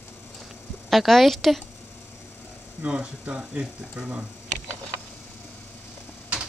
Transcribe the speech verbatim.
Acá este. No, ese está este, perdón.